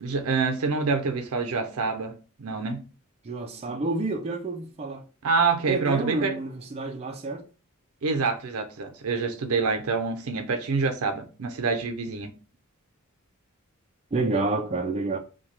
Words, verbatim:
Já- ah, você não deve ter ouvido falar de Joaçaba, não, né? Joaçaba, eu ouvi, o pior que eu ouvi falar. Ah, ok, É, tem pronto, bem uma perto. universidade lá, certo? Exato, exato, exato. Eu já estudei lá, então, sim, é pertinho de Joaçaba, uma cidade vizinha. Legal, cara, legal.